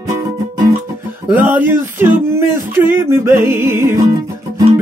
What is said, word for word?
Lord used to mistreat me, babe.